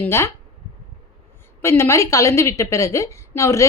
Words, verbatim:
இப்போ இந்த மாதிரி கலந்து விட்ட பிறகு நான் ஒரு